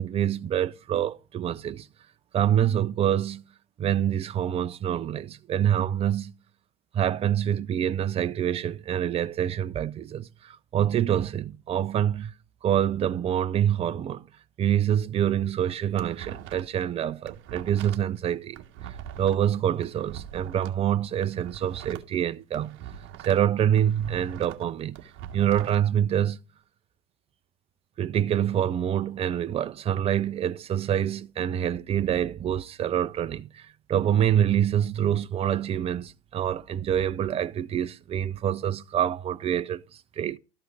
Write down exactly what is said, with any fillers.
increase blood flow to muscles. Calmness occurs when these hormones normalize. When calmness happens with P N S activation and relaxation practices. Oxytocin, often called the bonding hormone, releases during social connection, touch and laughter, reduces anxiety, lowers cortisols, and promotes a sense of safety and calm. Serotonin and dopamine, neurotransmitters critical for mood and reward. Sunlight, exercise, and healthy diet boost serotonin. Dopamine releases through small achievements or enjoyable activities reinforces calm, motivated state.